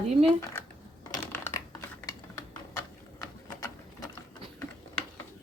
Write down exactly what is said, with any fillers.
Değil mi?